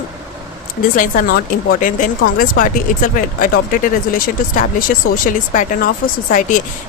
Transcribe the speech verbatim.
these lines are not important. Then Congress party itself adopted a resolution to establish a socialist pattern of a society